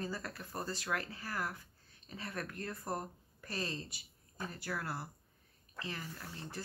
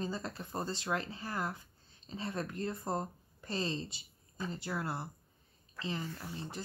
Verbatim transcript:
I mean, look, I could fold this right in half and have a beautiful page in a journal. And I mean, just